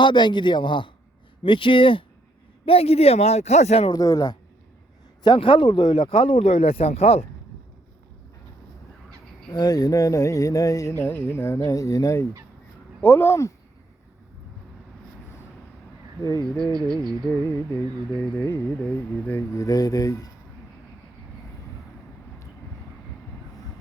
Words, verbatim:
Ha ben gidiyorum ha. Miki. Ben gidiyorum ha. Kal sen orada öyle. Sen kal orada öyle. Kal orada öyle sen kal. Ey ne ne ne ne ne ne ne. Oğlum. Dey dey dey dey dey dey dey dey dey dey.